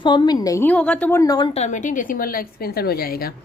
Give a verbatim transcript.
Form में नहीं होगा तो वो नॉन टर्मिनेटिंग डेसिमल एक्सपेंशन हो जाएगा।